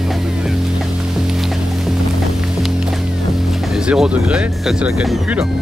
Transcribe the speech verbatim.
Et zéro degré, c'est la canicule.